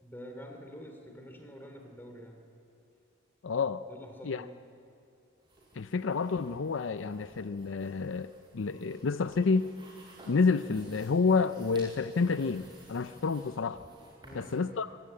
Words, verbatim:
ده جعلنا لويس كان ماشي ورانا في الدوري يعني. ايه اه اللي حصل له؟ يعني الفكره برضو ان هو يعني في ال- ال- ليستر سيتي نزل في ال- هو وفرقتين تانيين انا مش فاكرهم بصراحه، بس ليستر